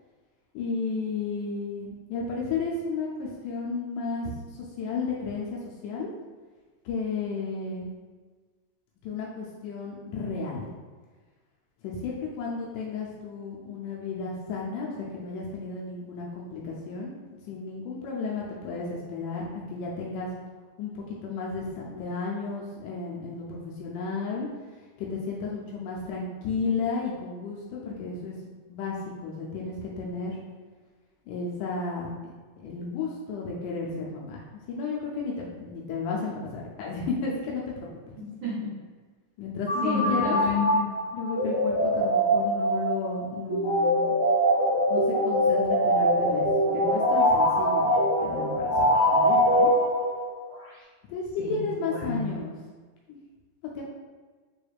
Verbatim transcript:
Y, y al parecer es una cuestión más social, de creencia social, que, que una cuestión real. O sea, siempre y cuando tengas tú una vida sana, o sea, que no hayas tenido ninguna complicación, sin ningún problema te puedes esperar a que ya tengas un poquito más de, de años en, en lo profesional, que te sientas mucho más tranquila y con gusto, porque eso es básico, o sea, tienes que tener esa, el gusto de querer ser mamá. Si no, yo creo que ni te, ni te vas a embarazar, así es que no te preocupes. Mientras sí, quieras, yo creo que el cuerpo tampoco no, lo, no, no se concentra en tener bebés, que no es tan sencillo quedar embarazada. Entonces, si tienes más años, no te